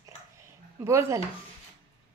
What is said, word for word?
Bore झालं.